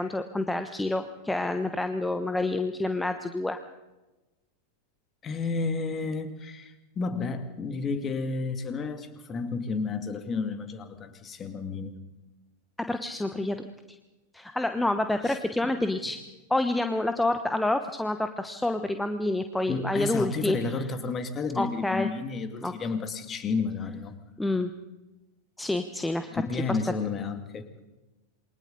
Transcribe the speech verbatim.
quanto, quant'è al chilo, che ne prendo magari un chilo e mezzo, due. Eh, vabbè, direi che secondo me si può fare anche un chilo e mezzo, alla fine non ne mangeranno tantissimi i bambini. Eh, però ci sono pure gli adulti. Allora, no, vabbè, però effettivamente dici, o gli diamo la torta, allora o facciamo una torta solo per i bambini e poi Mm, agli esatto, io adulti. farei la torta a forma di spade per i Ok, bambini e agli adulti gli diamo i ok. pasticcini magari, no? Mm. Sì, sì, in effetti, Conviene forse secondo me anche.